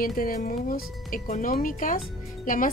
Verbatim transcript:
También tenemos económicas. La más